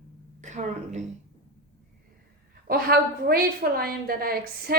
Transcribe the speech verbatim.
currently. Or how grateful I am that I accept